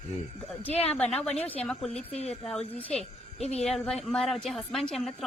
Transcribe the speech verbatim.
જે આ બનાવ બન્યો છે એમાં કુલદીપસિંહ રાવલજી છે એ વિરલભાઈ મારા જે હસબન્ડ છે એમને